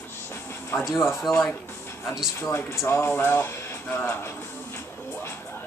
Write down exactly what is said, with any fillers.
I do. I feel like I just feel like it's all out. Uh,